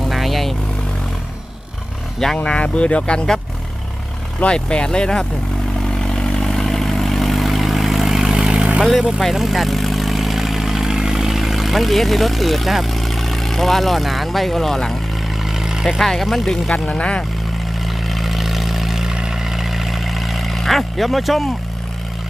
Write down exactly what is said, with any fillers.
นาใหญ่ยางนาเบอร์เดียวกันครับร้อยแปดเลยนะครับมันเลยบ่ไปน้ำกันมันดีที่รถอืดนะครับเพราะว่าล้อหนาไว้ก็ล้อหลังคล้ายๆกับมันดึงกันนะนะอ่ะเดี๋ยวมาชม